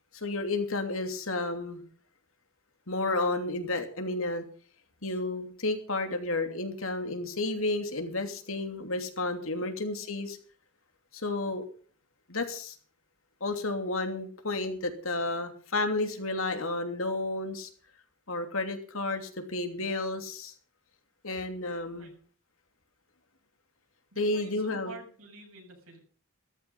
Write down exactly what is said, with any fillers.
So your income is um, more on invest. I mean, uh, you take part of your income in savings, investing, respond to emergencies. So that's also one point that the families rely on loans or credit cards to pay bills, and Right. um, they Why is do it have. hard to live in the Philippines?